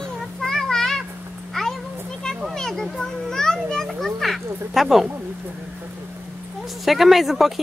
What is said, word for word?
falar, aí eu vou ficar com medo, então não devo escutar. Tá bom. Chega mais um pouquinho.